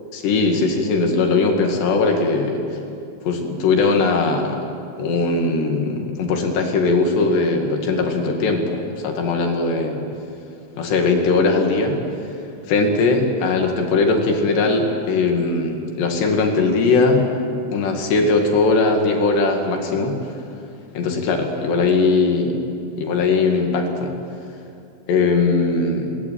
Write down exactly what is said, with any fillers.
Sí, sí, sí, sí, nos lo, lo habíamos pensado para que pues, tuviera una, un, un porcentaje de uso del ochenta por ciento del tiempo. O sea, estamos hablando de, no sé, veinte horas al día, frente a los temporeros que en general eh, lo hacían durante el día, unas siete ocho horas, diez horas máximo. Entonces, claro, igual ahí, igual ahí hay un impacto. Eh,